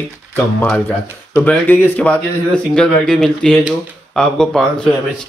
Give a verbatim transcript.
कमाल का। तो बैटरी की इसके बाद ये सिंगल बैटरी मिलती है जो आपको पाँच सौ एम एच